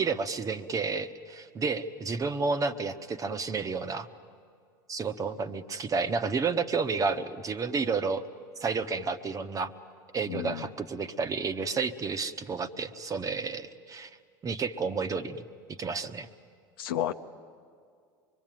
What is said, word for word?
きれば自然系で、自分もなんかやってて楽しめるような仕事に就きたい。なんか自分が興味がある、自分でいろいろ裁量権があっていろんな営業だ発掘できたり営業したりっていう希望があって、それに結構思い通りに行きましたね。すごい。